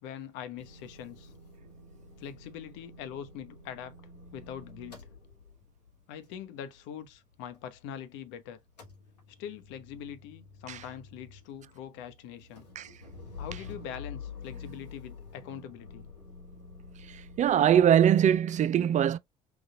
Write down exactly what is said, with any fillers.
when I miss sessions. Flexibility allows me to adapt without guilt. I think that suits my personality better. Still, flexibility sometimes leads to procrastination. How did you balance flexibility with accountability? Yeah, I balance it sitting first.